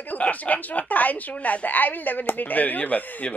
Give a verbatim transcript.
उधर शुरू था and शुरू ना था. I will definitely tell you. ये बात, ये बात.